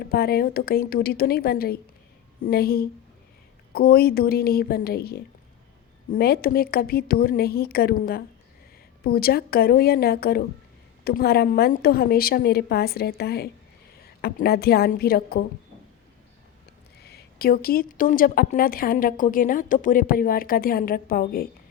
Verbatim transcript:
पा रहे हो तो कहीं दूरी तो नहीं बन रही? नहीं, कोई दूरी नहीं बन रही है। मैं तुम्हें कभी दूर नहीं करूँगा। पूजा करो या ना करो, तुम्हारा मन तो हमेशा मेरे पास रहता है। अपना ध्यान भी रखो, क्योंकि तुम जब अपना ध्यान रखोगे ना तो पूरे परिवार का ध्यान रख पाओगे।